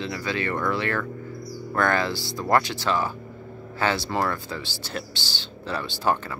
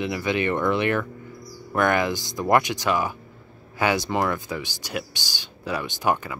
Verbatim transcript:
in a video earlier, whereas the Ouachita has more of those tips that I was talking about.